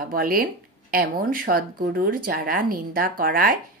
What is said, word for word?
বলেন, এমন সদ্গুরুর যারা নিন্দা করায়